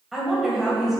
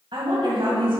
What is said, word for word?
I wonder how he's